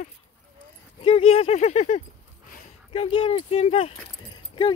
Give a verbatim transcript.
Go get her. Go get her, Simba. Go